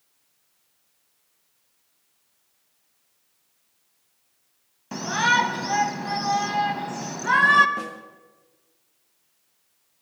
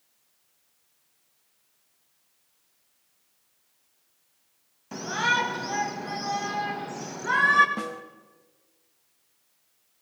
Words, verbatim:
(no speech)